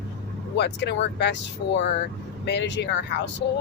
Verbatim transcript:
what's going to work best for managing our household.